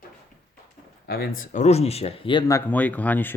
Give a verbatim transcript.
A więc różni się. Jednak, moi kochani, się